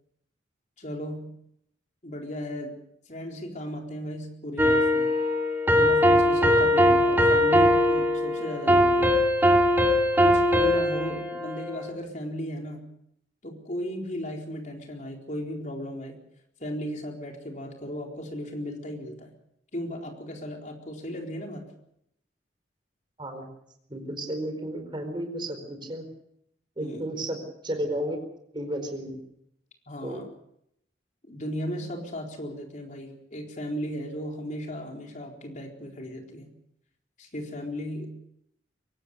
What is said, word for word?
चलो बढ़िया है। फ्रेंड्स ही काम आते हैं गाइस पूरी लाइफ में। बिना फ्रेंड्स के चलता भी नहीं है, और फैमिली तो सबसे ज़्यादा ज़रूरी है। कुछ हो ना हो, बंदे के पास अगर फैमिली है ना, तो कोई भी लाइफ में टेंशन आए, कोई भी प्रॉब्लम आए, फैमिली के साथ बैठ के बात करो, आपको सोल्यूशन मिलता ही मिलता है। क्यों बा- आपको कैसा ल- आपको सही लग रही है ना बात? हाँ, बिल्कुल सही है, क्योंकि फैमिली तो सब कुछ है। एक हम्म। दिन सब चले जाएंगे, एक बचेगी। तो हाँ, दुनिया में सब साथ छोड़ देते हैं भाई, एक फैमिली है जो हमेशा हमेशा आपके बैक पे खड़ी रहती है। इसलिए फैमिली